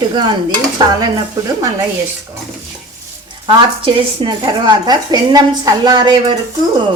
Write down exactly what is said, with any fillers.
గా ఉంది, చాలనప్పుడు మళ్ళీ వేసుకోవాలి. ఆఫ్ చేసిన తర్వాత పెన్నం చల్లారే వరకు